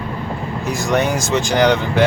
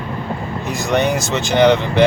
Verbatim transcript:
He's lane switching out of embankment.